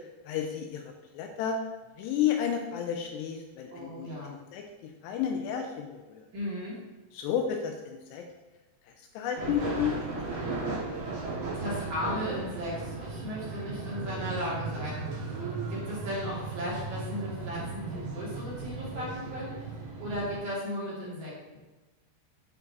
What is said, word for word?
weil sie ihre Blätter wie eine Falle schließt, wenn ein In ja. Insekt die feinen Härchen berührt. So wird das Insekt festgehalten und gefangen. Das arme Insekt. Ich möchte nicht in seiner Lage sein. Gibt es denn auch fleischfressende Pflanzen, die größere Tiere fangen können? Oder geht das nur mit Insekten?